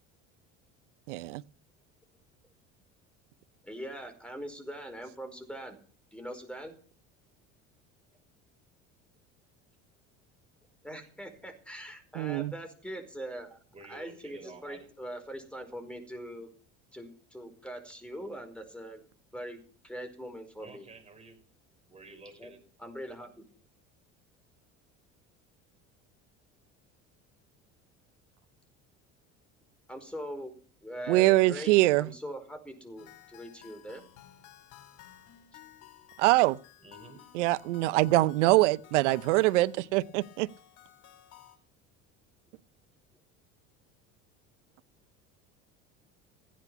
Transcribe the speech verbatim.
Yeah. Yeah, I'm in Sudan. I'm from Sudan. Do you know Sudan? uh, mm. That's good. Uh, I think it's very uh, first time for me to to to catch you, and that's a very great moment for oh, me. Okay, how are you? Where are you located? I'm really happy. I'm so. Uh, Where is great. Here? I'm so happy to to reach you there. Oh, mm-hmm. Yeah. No, I don't know it, but I've heard of it.